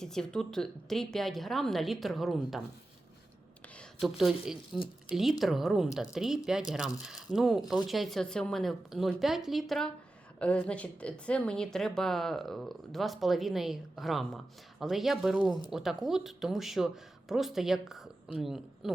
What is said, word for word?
Тут три-п'ять грам на літр ґрунта. Тобто літр ґрунта три-п'ять грам. Ну, виходить, це у мене нуль цілих п'ять літра. Значить, це мені треба два з половиною грама. Але я беру отак от, тому що просто як, ну,